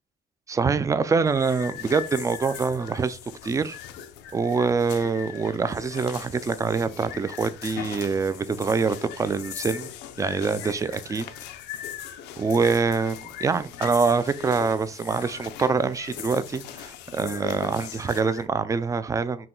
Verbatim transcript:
صحيح، لأ فعلًا أنا بجد الموضوع ده لاحظته كتير، و والأحاسيس اللي أنا حكيت لك عليها بتاعة الإخوات دي بتتغيّر طبقًا للسِن، يعني ده ده شيء أكيد. ويعني أنا على فكرة بس معلش مضطر أمشي دلوقتي، آآ عندي حاجة لازم أعملها حالًا.